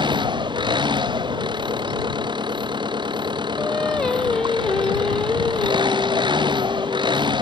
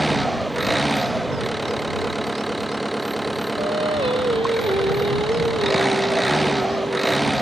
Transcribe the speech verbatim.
(no speech)